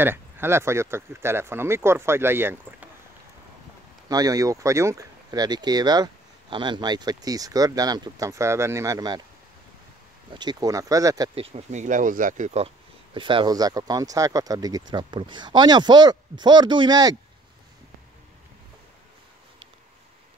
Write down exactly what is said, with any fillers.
Gyere, lefagyott a telefonom. Mikor fagy le ilyenkor? Nagyon jók vagyunk, Redikével. Hát ment már itt vagy tíz kör, de nem tudtam felvenni, mert, mert a Csikónak vezetett, és most még lehozzák ők, a, vagy felhozzák a kancákat, addig itt rappolunk. Anya, for, fordulj meg!